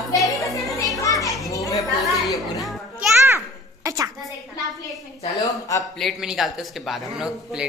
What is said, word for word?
मुंह में पूरी पूरा क्या? अच्छा चलो अब प्लेट में निकालते हैं, उसके बाद हम लोग प्लेट